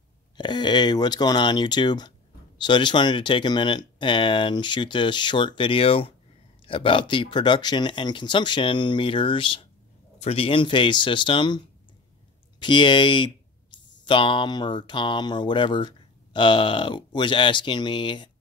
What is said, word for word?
Hey, what's going on YouTube? So I just wanted to take a minute and shoot this short video about the production and consumption meters for the in-phase system. P A Thom or Tom or whatever uh, was asking me